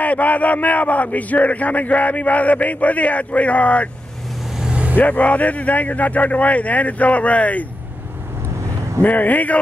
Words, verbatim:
Hey, by the mailbox, be sure to come and grab me by the pink pussy hat, sweetheart. Yeah, for all this is anchors not turned away. The hand is still at raise. Mary Hinkle.